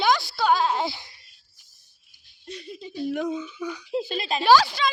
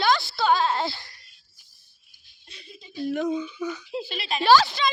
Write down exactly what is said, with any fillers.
Lost call. Lost.